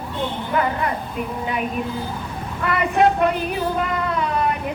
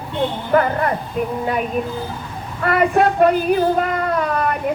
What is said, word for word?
കുംഭറത്തിണ്ണയിൽ ആശ കൊയ്യുവാൻ